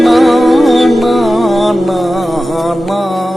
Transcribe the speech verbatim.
na na na na